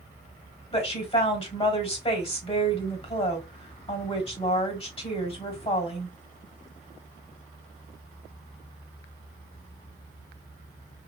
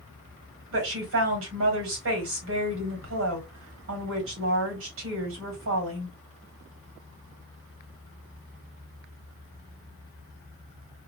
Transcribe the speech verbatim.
but she found her mother's face buried in the pillow, on which large tears were falling.